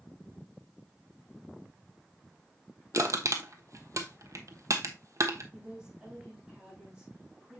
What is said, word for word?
Those elegant cabins